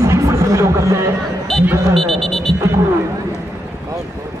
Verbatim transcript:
Terima kasih.